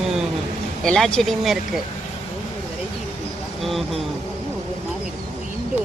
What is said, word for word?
ம் எல்லா செடியுமே இருக்கு. ஒவ்வொரு வெரைட்டி இருக்குங்களா? ம் ஒவ்வொரு மாதிரி இருக்கும்.